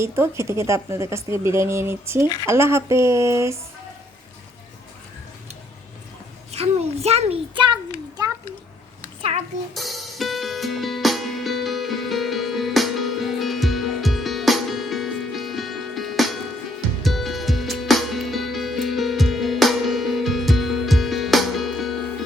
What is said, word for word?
এই তো খেতে খেতে আপনাদের কাছ থেকে বিদায় নিয়ে নিচ্ছি। আল্লাহ হাফেজ।